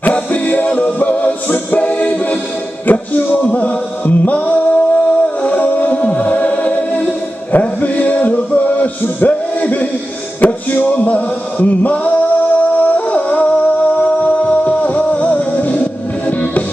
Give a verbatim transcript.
Happy anniversary, baby, got you on my mind. Happy anniversary, baby, got you on my mind.